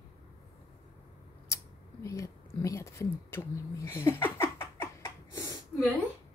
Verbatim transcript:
未日未日分鐘嘅咩？咩？